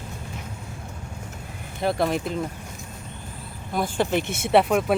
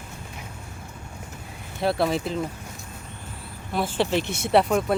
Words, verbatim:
हे बघा मैत्रिणी, मस्तपैकी सीताफळ पण